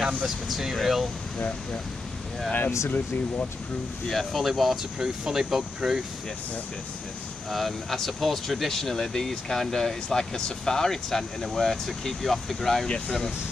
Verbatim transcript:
canvas material. Yeah, yeah, yeah. yeah. Absolutely waterproof. Yeah, fully waterproof, fully bug proof. Yes, yeah. yes, yes. And I suppose traditionally these kind of, it's like a safari tent in a way to keep you off the ground yes, from. Yes.